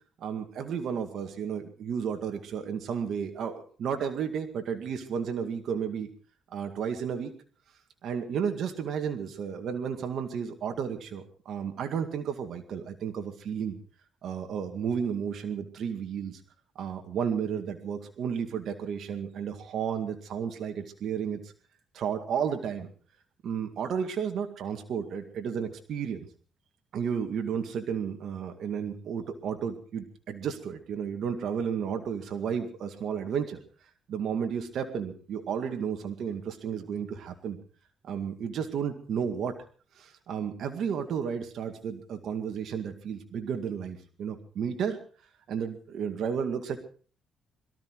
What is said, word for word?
Um, every one of us, you know, use auto rickshaw in some way. Uh, not every day, but at least once in a week, or maybe uh, twice in a week. And you know, just imagine this: uh, when when someone says auto rickshaw, um, I don't think of a vehicle. I think of a feeling, uh, a moving emotion with three wheels, uh, one mirror that works only for decoration, and a horn that sounds like it's clearing its throat all the time. Um, auto rickshaw is not transport; it, it is an experience. You you don't sit in uh, in an auto, auto you adjust to it. You know, you don't travel in an auto, you survive a small adventure. The moment you step in, you already know something interesting is going to happen. Um, you just don't know what. Um, every auto ride starts with a conversation that feels bigger than life. You know, meter, and the uh, driver looks at